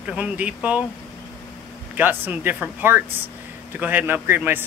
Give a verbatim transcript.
to Home Depot, got some different parts to go ahead and upgrade my